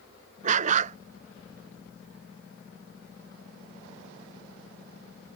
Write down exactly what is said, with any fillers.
(no speech)